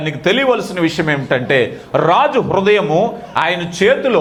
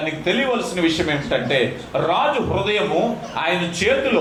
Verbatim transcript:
నీకు తెలియవలసిన విషయం ఏమిటంటే రాజు హృదయము ఆయన చేతిలో